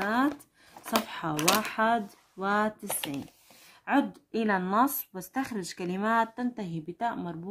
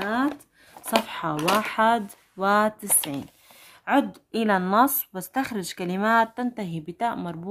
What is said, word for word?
صفحة واحد وتسعين. عد إلى النص واستخرج كلمات تنتهي بتاء مربوطة